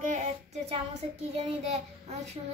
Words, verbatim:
চামচে কি জানি দেয় অনেক সময়